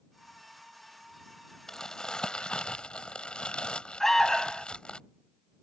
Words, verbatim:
(no speech)